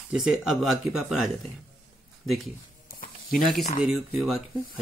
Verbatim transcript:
जैसे अब वाक्य पे पर आ जाते हैं। देखिए, बिना किसी देरी के वाक्य पे